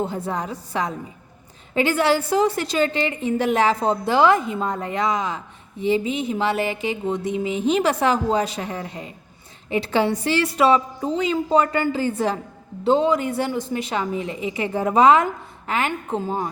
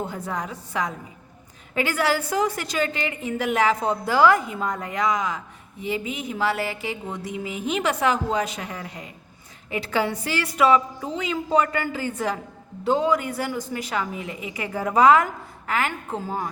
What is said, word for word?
दो हज़ार साल में। It is also situated in the lap of the Himalaya, ये भी हिमालय के गोदी में ही बसा हुआ शहर है। It consist of to important reason, दो रीजन उसमें शामिल है, एक है गढ़वाल एंड कुमाऊं।